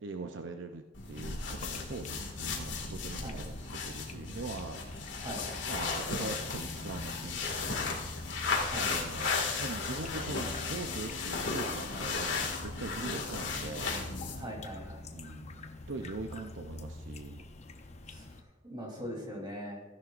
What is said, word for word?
英語を喋れるっていうことを僕に聞いてるっていうのは、はいはい、すごい一番自分でこうどうするっていうのは絶対自分でしたので、はいはいはい、一人で追いかんと思いますし、まあそうですよね。